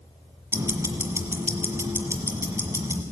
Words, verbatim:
(no speech)